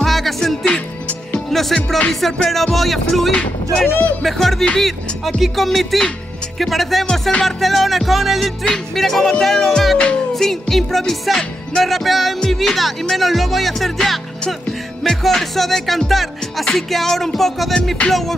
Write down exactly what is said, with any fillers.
haga sentir. No sé improvisar pero voy a fluir. Bueno, mejor vivir aquí con mi team, que parecemos el Barcelona con el Dream. Mira cómo te lo hago sin improvisar. No he rapeado en mi vida y menos lo voy a hacer ya. Mejor eso de cantar, así que ahora un poco de mi flow